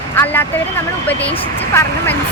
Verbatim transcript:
അല്ലാത്തവരെ നമ്മൾ ഉപദേശിച്ച് പറഞ്ഞ് മനസ്സിലാക്കി